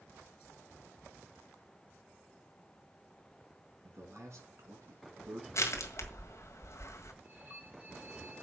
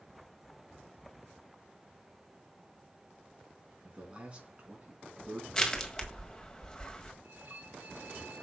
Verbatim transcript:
The last twenty-first